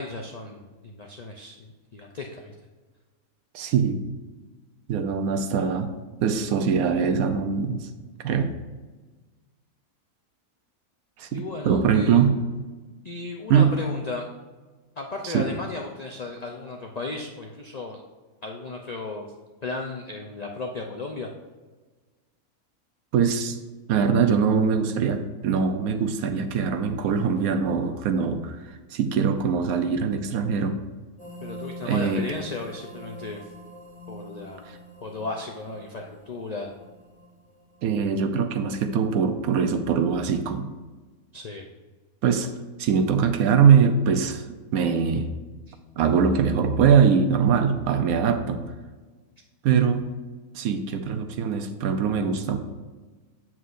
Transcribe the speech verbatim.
ya son inversiones gigantescas, ¿viste? Sí, ya son hasta pues, sociedades anónimas, creo. Y Sí, pero bueno, por ejemplo, y, y una ¿mm? pregunta, aparte de Sí. Alemania, ¿vos tenés al- algún otro país o incluso algún otro plan en la propia Colombia? Pues la verdad yo no me gustaría, no me gustaría quedarme en Colombia, no, pues no, si quiero como salir al extranjero. ¿Pero tuviste una mala Eh, experiencia o es simplemente por la, por lo básico, ¿no? Infraestructura. eh, yo creo que más que todo por, por eso, por lo básico. Sí. Pues si me toca quedarme, pues me hago lo que mejor pueda y normal, ah, me adapto. Pero sí, ¿qué otras opciones? Por ejemplo, me gusta.